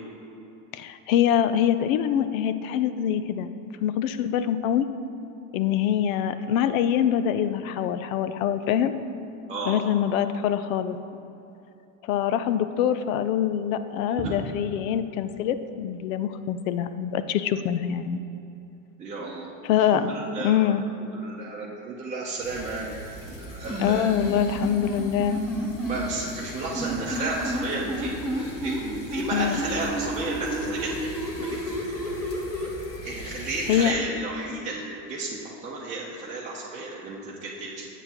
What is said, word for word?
هي هي تقريبا كانت حاجة زي كده، فما خدوش في بالهم قوي ان هي مع الايام بدأ يظهر حول حول حول، فاهم؟ لغاية اه. لما بقت حولة خالص. فراحوا الدكتور فقالوا له لا، ده في عين اتكنسلت، المخ كنسلها، ما بقتش تشوف منها يعني. يا الله، ف الحمد لله. امم الحمد لله، الحمد لله على السلامة يعني. اه والله الحمد لله. بس انت مش ملاحظه ان الخلايا العصبيه دي دي, دي بقى الخلايا العصبيه اللي هتتنقل من هي خلية هي الخلايا الوحيده في الجسم تعتبر هي الخلايا العصبيه اللي ما تتجددش.